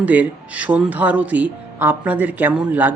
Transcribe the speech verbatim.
সন্ধ্যার আরতি আপনাদের কেমন লাগে